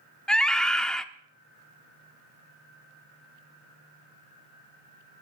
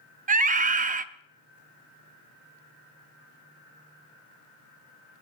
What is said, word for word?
(no speech)